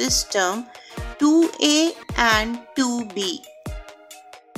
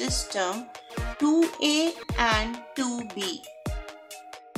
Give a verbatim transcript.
this term two A and two B.